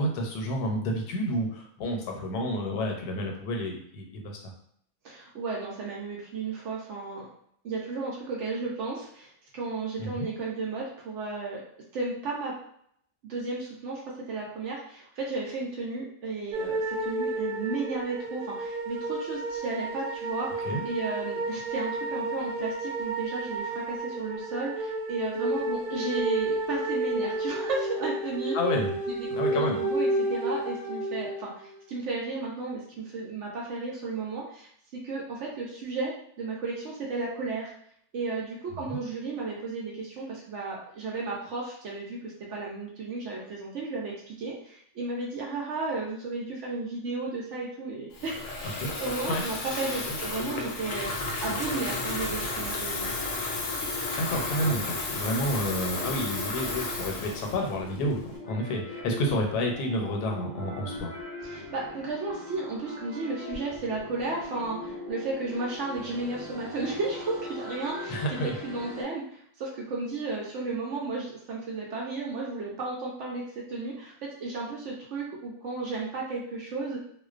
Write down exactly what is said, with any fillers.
Toi, tu as ce genre, hein, d'habitude ou bon, simplement, heu, voilà, tu la mets à la poubelle et et et basta? Ouais, non, ça m'est arrivé plus d'une fois, enfin, il y a toujours un truc auquel je pense. C'est quand j'étais Mmh en mh. école de mode pour, heu, c'était même pas ma deuxième soutenance, je crois que c'était la première. En fait, j'avais fait une tenue et heu, cette tenue, elle m'énervait trop, enfin, il y avait trop de choses qui allaient pas, tu vois? OK. Et hem, c'était un truc un peu en plastique, donc déjà, je l'ai fracassé sur le sol et heu, vraiment, bon, j'ai passé mes nerfs, tu vois, sur la tenue. Ah ouais! J'ai Ah ouais, découpé quand en même. lambeaux et cetera et ce qui me fait enfin, ce qui me fait rire maintenant, mais ce qui me fait m'a pas fait rire sur le moment, c'est qu'en fait, le sujet de ma collection, c'était la colère et heu, du coup, quand Mmh mon mh. jury m'avait posé des questions parce que, bah, j'avais ma prof qui avait vu que c'était pas la même tenue que j'avais présentée, je lui avais expliqué et il m'avait dit: «Ah ah ah, heu, vous auriez dû faire une vidéo de ça et tout» et OK. sur le moment, ça m'a pas fait rire parce que vraiment j'étais à bout de nerfs quand j'ai vu ce mon collection. D'accord, carrément. Vraiment, heu, ah oui, oui, oui, ça aurait pu être sympa de voir la vidéo, en effet. Est-ce que ça aurait pas été une œuvre d'art en en en soi? Bah, concrètement si, en plus comme dit le sujet c'est la colère, enfin le fait que je m'acharne et que je m'énerve sur ma tenue, je pense qu'il y a rien qui était Oui. pris dans le thème. Sauf que comme dit, heu, sur le moment, moi j ça me faisait pas rire, moi je voulais pas entendre parler de cette tenue. En fait, j'ai un peu ce truc où quand j'aime pas quelque chose